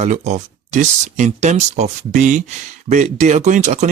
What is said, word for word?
value of this in terms of B, but they are going to, according